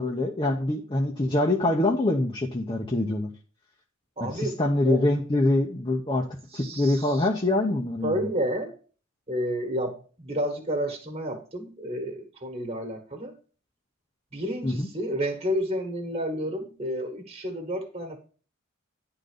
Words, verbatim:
böyle? Yani bir hani ticari kaygıdan dolayı mı bu şekilde hareket ediyorlar? Yani Abi sistemleri, o renkleri, bu artık tipleri falan her şey aynı onların yani. şöyle e, ya birazcık araştırma yaptım e, konuyla alakalı. Hı hı. Birincisi renkler üzerinden ilerliyorum. E, üç ya da dört tane